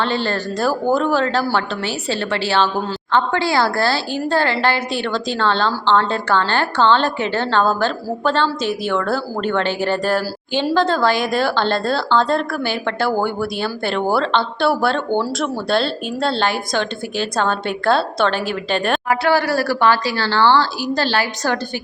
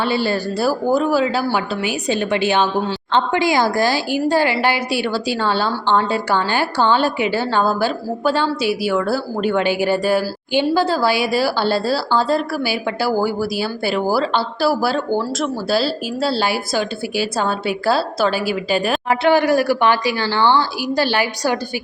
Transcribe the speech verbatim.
நாளிலிருந்து ஒரு வருடம் மட்டுமே செல்லுபடியாகும். அப்படியாக இந்த ரெண்டாயிரத்தி இருபத்தி நாலாம் ஆண்டிற்கான காலக்கெடு நவம்பர் முப்பதாம் தேதியோடு முடிவடைகிறது. எண்பது வயது அல்லது அதற்கு மேற்பட்ட ஓய்வூதியம் பெறுவோர் அக்டோபர் ஒன்று முதல் இந்த லைஃப் சர்டிபிகேட் சமர்ப்பிக்க தொடங்கிவிட்டது. மற்றவர்களுக்கு பார்த்தீங்கன்னா இந்த லைஃப் சர்டிபிகேட்